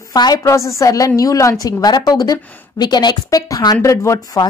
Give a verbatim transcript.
five processor new launching வரப்போகுது. we can expect one hundred watt fast